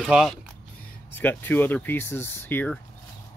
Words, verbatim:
Top, it's got two other pieces here.